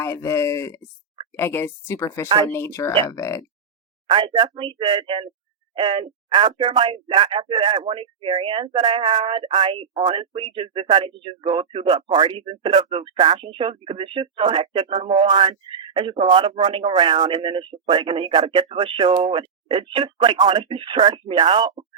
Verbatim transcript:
the, I guess, superficial I, nature yeah, of it. I definitely did. And and after my that after that one experience that I had, I honestly just decided to just go to the parties instead of those fashion shows, because it's just so hectic, number one. It's just a lot of running around, and then it's just like, and then you got to get to a show, and it's just like honestly stressed me out.